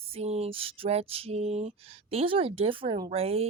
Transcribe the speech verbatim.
relaxing, stretching. These were different, right?